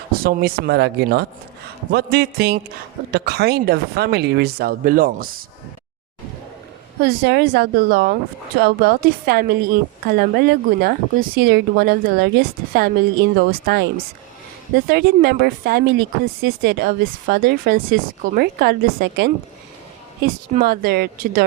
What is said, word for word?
So, Miss Maraguinot, what do you think the kind of family Rizal belongs? Jose Rizal belonged to a wealthy family in Calamba, Laguna, considered one of the largest families in those times. The thirteen-member family consisted of his father, Francisco Mercado the Second, his mother, Tudor